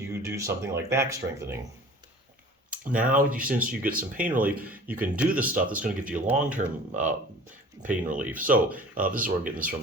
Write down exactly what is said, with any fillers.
you do something like back strengthening. Now, since you get some pain relief, you can do the stuff that's going to give you long-term uh, pain relief. So uh, this is where I'm getting this from.